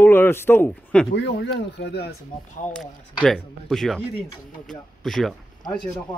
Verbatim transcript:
收了 stove， 不用任何的什么抛啊，什么对，什么不需要，一点什么都不要，不需要。而且的话。